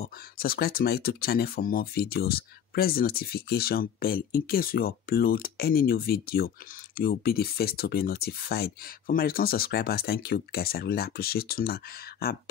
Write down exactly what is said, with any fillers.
Subscribe to my YouTube channel for more videos. Press the notification bell in case we upload any new video. You will be the first to be notified. For my return subscribers, thank you guys. I really appreciate you now.